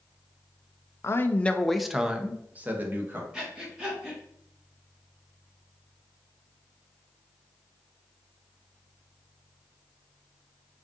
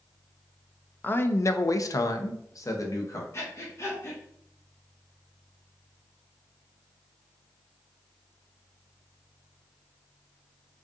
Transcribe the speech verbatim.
I never waste time, said the newcomer.